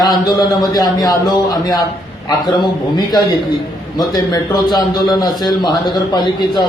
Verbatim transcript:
या आंदोलनामध्ये आम्ही आलो, आम्ही आक्रमक भूमिका घेतली. मग ते मेट्रोचं आंदोलन असेल, महानगरपालिकेचं